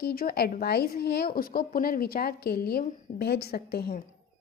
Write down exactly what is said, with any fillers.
की जो एडवाइस हैं उसको पुनर्विचार के लिए भेज सकते हैं।